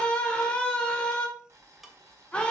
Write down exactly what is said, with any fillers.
(no speech)